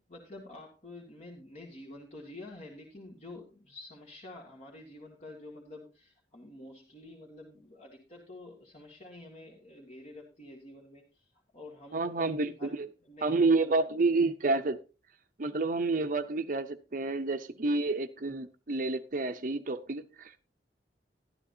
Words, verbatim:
मतलब आपने ने जीवन तो जिया है, लेकिन जो समस्या हमारे जीवन का जो मतलब हम मोस्टली मतलब अधिकतर तो समस्या ही हमें घेरे रखती है जीवन में। और हम हाँ हाँ बिल्कुल। हर हम नई ये बात भी कह सकते, मतलब हम ये बात भी कह सकते हैं, जैसे कि एक ले लेते हैं ऐसे ही टॉपिक,